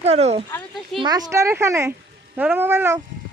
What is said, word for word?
করো মাস্টার এখানে ধরো মোবাইল নাও।